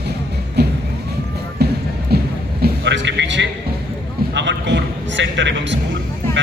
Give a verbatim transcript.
और इसके पीछे अमनकोर सेंटर एवं स्कूल